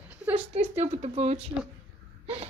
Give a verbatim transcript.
За что Степа-то получил?